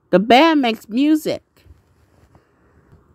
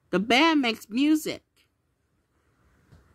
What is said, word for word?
The band makes music.